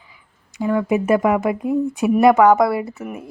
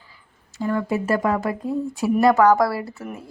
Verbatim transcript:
నేను మా పెద్ద పాపకి చిన్న పాప పెడుతుంది.